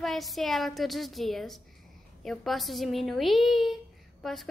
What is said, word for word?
vai ser ela todos os dias. Eu posso diminuir, posso